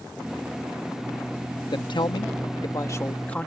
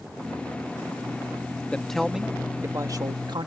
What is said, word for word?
Then tell me if I shall contact